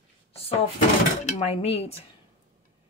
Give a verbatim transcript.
soften my meat